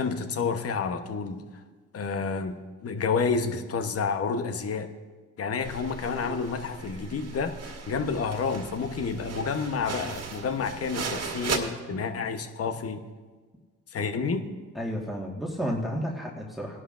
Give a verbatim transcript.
بتتصور فيها على طول، آه، جوائز بتتوزع، عروض ازياء. يعني هيك هم كمان عملوا المتحف الجديد ده جنب الاهرام، فممكن يبقى مجمع بقى، مجمع كامل ترفيهي اجتماعي ثقافي. فاهمني؟ ايوه فاهمك. بص هو انت عندك حق بصراحه،